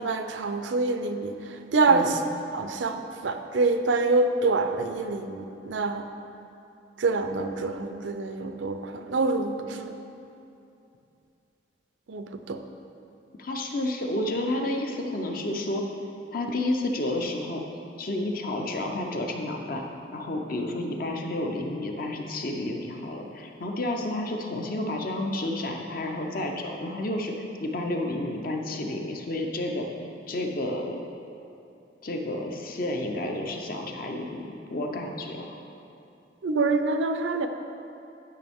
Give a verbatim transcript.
慢长出一厘米，第二起好像反这一半又短了一厘米，那这两个折痕之间有多宽？那为什么不是？我不懂。它是是，我觉得它的意思可能是说，它第一次折的时候是一条纸，然后它折成两半，然后比如说一半是六厘米，一半是七厘米好了。然后第二次它是重新又把这张纸展开，然后再折，那它又是一半六厘米，一半七厘米，所以这个这个这个线应该就是相差一厘米，我感觉。不是应该相差两？